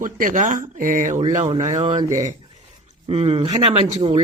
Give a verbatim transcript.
꽃대가 예, 올라오나요? 네. 음, 하나만 지금 올라